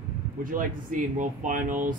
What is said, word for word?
Would you like to see in World Finals